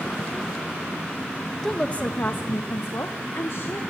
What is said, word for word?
Don't look so cross at me, Prince Wolf. I'm sure